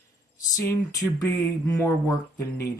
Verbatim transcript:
seemed to be more work than needed.